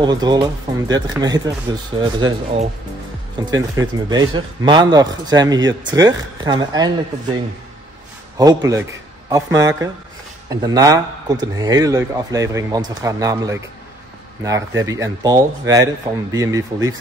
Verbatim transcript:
op het rollen van dertig meter. Dus uh, daar zijn ze al zo'n twintig minuten mee bezig. Maandag zijn we hier terug. Gaan we eindelijk dat ding hopelijk afmaken. En daarna komt een hele leuke aflevering, want we gaan namelijk naar Debbie en Paul rijden van B en B for Liefde.